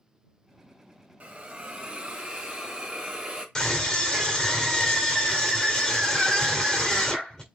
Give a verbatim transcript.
(no speech)